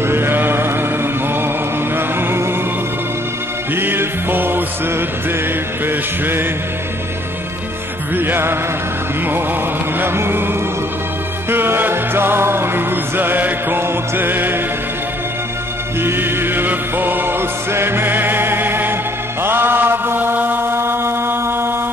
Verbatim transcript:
Mon amour, il faut se dépêcher. Viens, mon amour, le temps nous est compté. Il faut s'aimer avant.